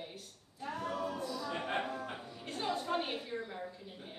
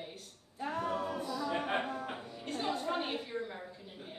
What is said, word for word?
face. Oh. It's not as funny if you're American in here.